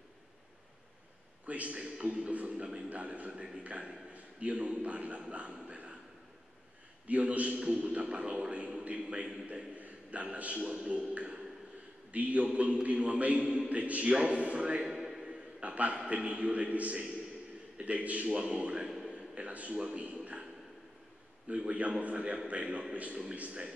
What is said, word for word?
Questo è il punto fondamentale, fratelli cari. Dio non parla a vanvera, Dio non sputa parole inutilmente dalla sua bocca. Dio continuamente ci offre la parte migliore di sé, ed è il suo amore e la sua vita. Noi vogliamo fare appello a questo mistero.